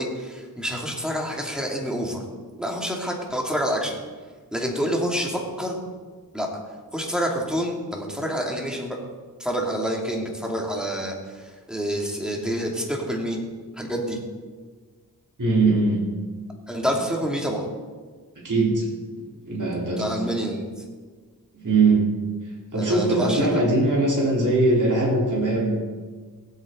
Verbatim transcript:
مش هخش اتفرج على حاجات خيال علمي اوفر، لا اخش اضحك او اتفرج على اكشن. لكن تقول لي خش فكر، لا. خش اتفرج على كرتون، لما اتفرج على انيميشن بقى، اتفرج على لاين كينج، اتفرج على ديسبيكابل مي، الحاجات دي. امم انت عارف ديسبيكابل مي طبعا، اكيد. ده ده بتاع المينيونز. امم طب انا شفت ده افلام بعشقه. قديمه مثلا زي الارهاب والكباب؟